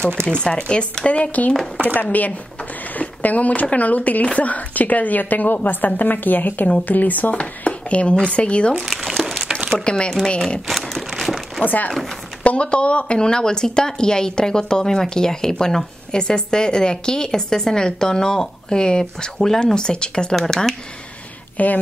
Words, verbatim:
utilizar este de aquí, que también tengo mucho que no lo utilizo. Chicas, yo tengo bastante maquillaje que no utilizo eh, muy seguido, porque me, me, o sea, pongo todo en una bolsita y ahí traigo todo mi maquillaje. Y bueno, es este de aquí, este es en el tono, eh, pues Hula, no sé, chicas, la verdad. Eh,